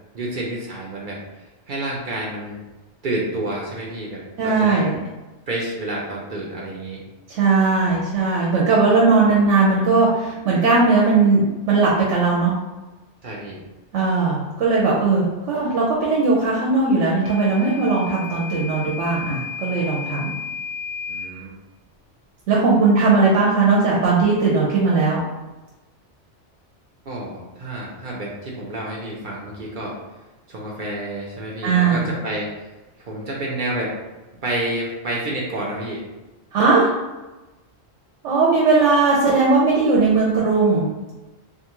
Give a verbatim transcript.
ยืดเส้นยืดสายมันแบบให้ร่างกายมันตื่นตัวใช่ไหมพี่แบบใช่เฟรชเวลาตอนตื่นอะไรอย่างนี้ใช่ใช่เหมือนกับว่าเรานอนนานๆมันก็เหมือนกล้ามเนื้อมันมันหลับไปกับเราเนาะใช่พี่อ่าก็เลยแบบเออก็เราก็ไปเล่นโยคะข้างนอกอยู่แล้วทำไมเราไม่มาลองทำตอนตื่นนอนดูบ้างอ่ะก็เลยลองทำแล้วของคุณทำอะไรบ้างคะนอกจากตอนที่ตื่นนอนขึ้นมาแล้วก็ถ้าถ้าแบบที่ผมเล่าให้พี่ฟังเมื่อกี้ก็ชงกาแฟใช่ไหมพี่ก็จะไปผมจะเป็นแนวแบบไปไปฟิตเนสก่อนนะพี่ฮะอ๋อมีเวลาแสดงว่าไม่ได้อยู่ในเมืองกรุง